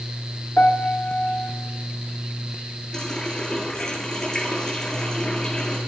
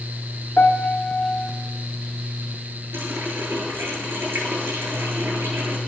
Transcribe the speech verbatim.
(no speech)